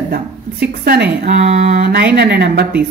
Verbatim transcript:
Six అనే nine అనే number తీసుకో.